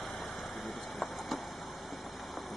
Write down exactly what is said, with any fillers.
(no speech)